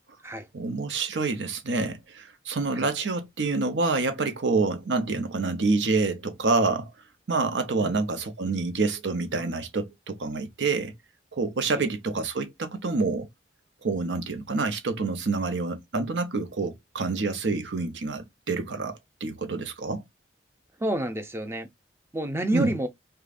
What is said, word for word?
はい。面白いですね。そのラジオっていうのは、やっぱりこう、なんていうのかな、ディージェー とか、まあ、あとはなんかそこにゲストみたいな人とかがいて、こうおしゃべりとかそういったことも、こうなんていうのかな、人とのつながりをなんとなくこう感じやすい雰囲気が出るからっていうことですか？そうなんですよね。もう何うん。よりも